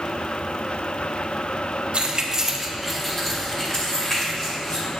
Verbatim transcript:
(no speech)